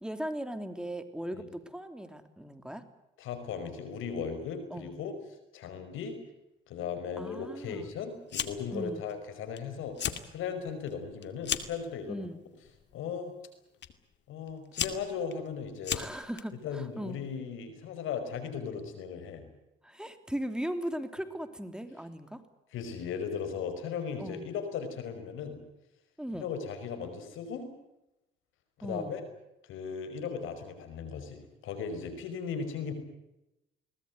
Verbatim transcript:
예산이라는 게 월급도 음. 포함이라는 거야? 다 포함이지. 우리 월급, 어. 그리고 장비, 그 다음에 뭐 아. 로케이션, 이 모든 거를 음. 다 계산을 해서 클라이언트한테 넘기면은 클라이언트가 이걸 음. 어, 어, 진행하죠 하면은 이제 일단 어. 우리 상사가 자기 돈으로 진행을 해. 되게 위험 부담이 클 것 같은데 아닌가? 그렇지. 예를 들어서 촬영이 이제 어. 일억짜리 촬영이면은 어머. 일억을 자기가 먼저 쓰고 그 다음에 어. 그 일억을 나중에 받는 거지. 거기에 이제 피디님이 챙긴